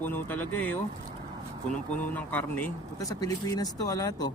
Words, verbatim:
Puno talaga eh, oh. Punong-puno ng karne. Punta sa Pilipinas to, ala to.